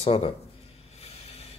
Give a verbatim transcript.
Sada